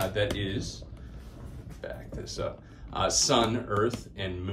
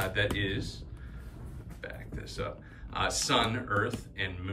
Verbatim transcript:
uh, that is, back this up, uh, sun, earth, and moon.